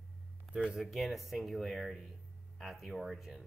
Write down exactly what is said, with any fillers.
there is again a singularity at the origin.